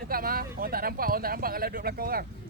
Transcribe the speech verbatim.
Buka mah, orang tak nampak, orang tak nampak kalau duduk belakang orang.